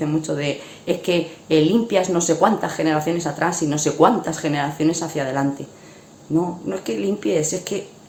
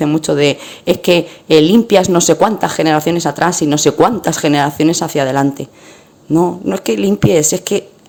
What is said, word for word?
mucho de es que eh, limpias no sé cuántas generaciones atrás y no sé cuántas generaciones hacia adelante. No, no es que limpies, es que